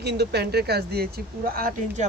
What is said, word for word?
কিন্তু প্যান্টের কাজ দিয়েছি পুরো আট ইঞ্চি